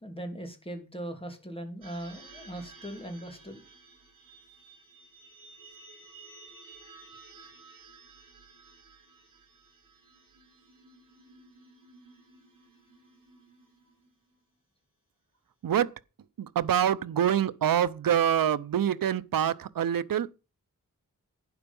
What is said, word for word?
then escape the hustle and uh, hustle and bustle. What about going off the beaten path a little?